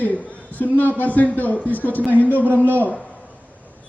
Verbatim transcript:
సున్నా పర్సెంట్ తీసుకొచ్చిన హిందూపురంలో